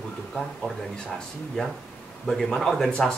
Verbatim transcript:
membutuhkan organisasi yang bagaimana organisasi